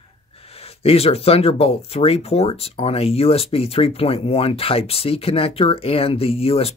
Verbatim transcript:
These are Thunderbolt three ports on a U S B three point one Type C connector and the U S